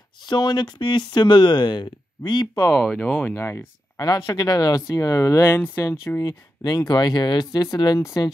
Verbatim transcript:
Sonic Speed Simulator. Repo. Oh, nice. I'm not checking out. I'll see a Land Century link right here. Is this a Land Century?